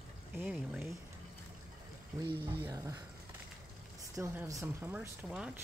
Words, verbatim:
Anyway, we uh, still have some Hummers to watch.